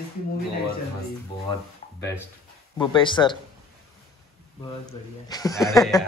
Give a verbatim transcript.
इसकी मूवी बहुत बहुत बेस्ट। भूपेश सर बहुत बढ़िया। अरे यार